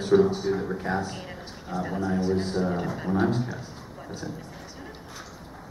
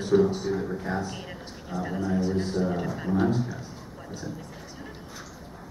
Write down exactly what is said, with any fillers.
students that were cast uh, when I was uh, when I was cast. That's it.